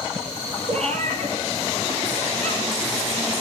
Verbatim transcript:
(no speech)